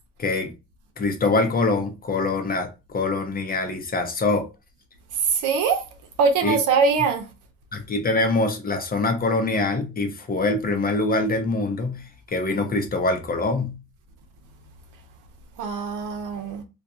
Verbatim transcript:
que Cristóbal Colón colona- colonializó. ¿Sí? Oye, no ¿Sí? sabía. Aquí tenemos la zona colonial y fue el primer lugar del mundo que vino Cristóbal Colón. Wow.